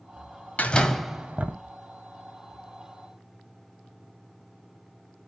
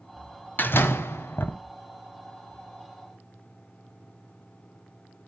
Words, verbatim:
(no speech)